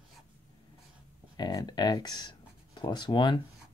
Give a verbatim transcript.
and x plus one.